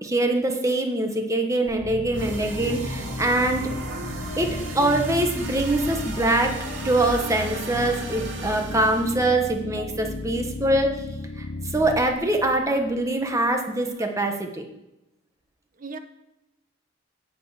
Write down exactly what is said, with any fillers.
hearing the same music again and again and again, and it always brings us back to our senses. It uh, calms us, it makes us peaceful. So every art, I believe, has this capacity. Yeah.